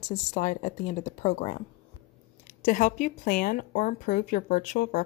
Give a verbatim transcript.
slide at the end of the program. To help you plan or improve your virtual reference